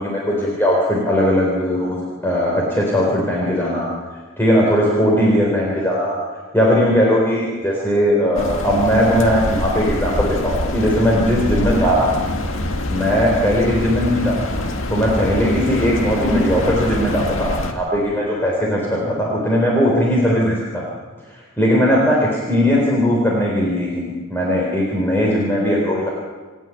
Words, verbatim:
मेरे को जिम के आउटफिट अलग अलग रोज अच्छे अच्छे आउटफिट पहन के जाना, ठीक है ना, थोड़े स्पोर्टी वियर पहन के जाना। या फिर यूँ कह लो कि जैसे अ, अब मैं तुम्हें यहाँ पे एक एग्जांपल देता हूँ कि जैसे मैं जिस जिम में जा रहा हूँ, मैं पहले एक जिम में नहीं जाता, तो मैं पहले किसी एक बहुत ही मीडियोकर से जिम में जाता था, यहाँ पे कि मैं जो पैसे खर्च करता था उतने में वो उतनी ही सर्विस दे सकता था। लेकिन मैंने अपना एक्सपीरियंस इंप्रूव करने के लिए ही मैंने एक नए जिम में भी एनरोल